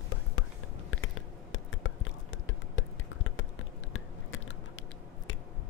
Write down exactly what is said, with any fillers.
Okay.